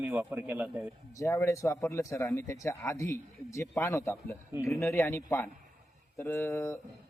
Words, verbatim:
वापर केला त्यावेळेस ज्या वेळेस वापरलं सर आम्ही त्याच्या आधी जे पान होतं आपलं ग्रीनरी आणि पान तर